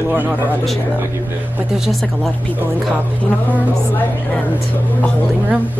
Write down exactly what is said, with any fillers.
Law and Order audition though, but there's just like a lot of people in cop uniforms and a holding room.